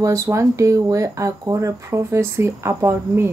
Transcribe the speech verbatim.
was one day where I got a prophecy about me.